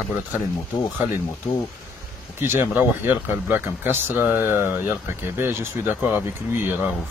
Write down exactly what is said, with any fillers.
ولا تخلي الموتو خلي الموتو. وكي جاي مروح يلقى البلاكه مكسره، يلقى كباج، جو سوي داكور افيك لوي راهو